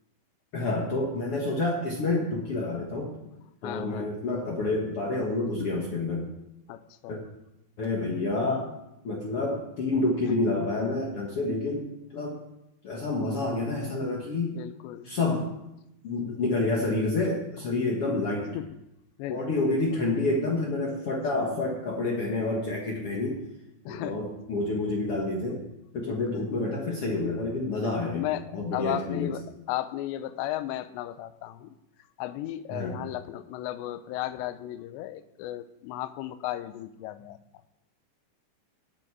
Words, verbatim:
हाँ, तो मैंने सोचा इसमें डुबकी लगा लेता हूँ। हाँ तो हाँ। मैंने अपना कपड़े उतारे और मैं घुस गया उसके अंदर। अच्छा। अरे भैया, मतलब तीन डुबकी नहीं लगा पाया मैं ढंग से, लेकिन मतलब ऐसा मजा आ गया ना, ऐसा लगा कि बिल्कुल। सब निकल गया शरीर से। शरीर एकदम लाइट, बॉडी हो गई थी ठंडी एकदम। फिर मैंने फटाफट कपड़े पहने और जैकेट पहनी और मोजे मोजे भी डाल दिए थे। फिर थोड़ी देर धूप में बैठा, फिर सही हो गया था, लेकिन मजा आया मैं एकदम, बहुत अब बढ़िया आपने ये एक्सपीरियंस। आपने ये बताया, मैं अपना बताता हूँ। अभी अ, यहाँ हाँ लखनऊ मतलब प्रयागराज में जो है एक अ, महाकुंभ का आयोजन किया गया था।